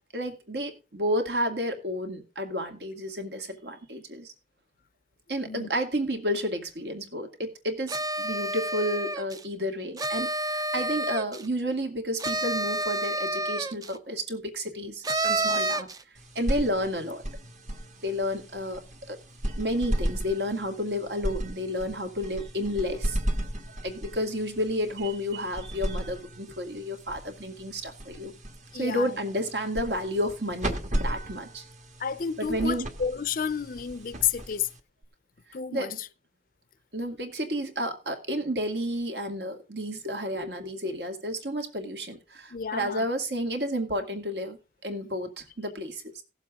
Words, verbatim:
Like they both have their own advantages and disadvantages, and uh, I think people should experience both. It, it is beautiful uh, either way. And I think uh, usually because people move for their educational purpose to big cities from small town, and they learn a lot. They learn uh, uh, many things. They learn how to live alone, they learn how to live in less. Like, because usually at home you have your mother cooking for you, your father bringing stuff for you, so you Yeah, don't understand the value of money that much. I think But too when much you pollution in big cities. Too the much. the big cities uh, uh, in Delhi and uh, these uh, Haryana, these areas, there's too much pollution. But as I Yeah. was saying, it is important to live in both the places.